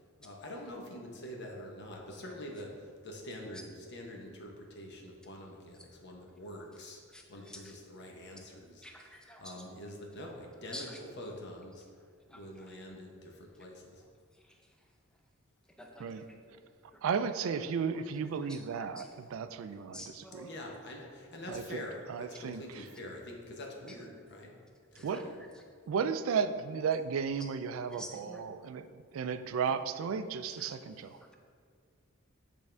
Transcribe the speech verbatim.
Uh, I don't know if he would say that or not, but certainly the, the standard standard interpretation of quantum mechanics, one that works, one that gives us the right answers, um, is that no, identical photons would land in different places. Right. I would say if you if you believe that, that that's where you and I disagree. Yeah, I, and that's I fair. Think, I that's think completely fair. I think because that's weird, right? What what is that that game where you have a ball and it and it drops? Oh, wait, just a second, Joe.